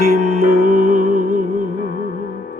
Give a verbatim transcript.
mo.